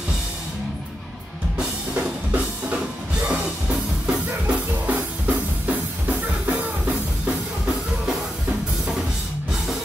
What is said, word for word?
(no speech)